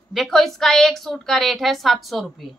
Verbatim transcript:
देखो इसका एक सूट का रेट है सात सौ रुपये।